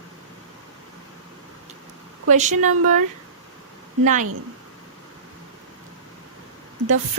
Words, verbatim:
Question number nine. The